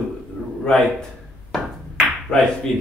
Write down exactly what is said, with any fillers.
right right spin.